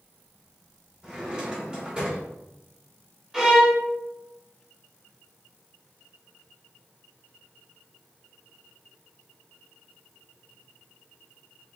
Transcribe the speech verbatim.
(no speech)